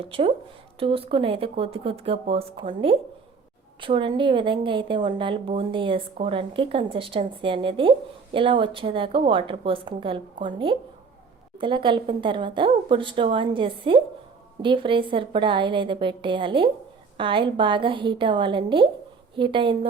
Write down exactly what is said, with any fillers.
చూసుకుని అయితే కొద్ది కొద్దిగా పోసుకోండి. చూడండి ఈ విధంగా అయితే ఉండాలి బూందీ వేసుకోవడానికి. కన్సిస్టెన్సీ అనేది ఇలా వచ్చేదాకా వాటర్ పోసుకుని కలుపుకోండి. ఇలా కలిపిన తర్వాత ఇప్పుడు స్టవ్ ఆన్ చేసి డీప్ ఫ్రై సరిపడా ఆయిల్ అయితే పెట్టేయాలి. ఆయిల్ బాగా హీట్ అవ్వాలండి. హీట్ అయిందో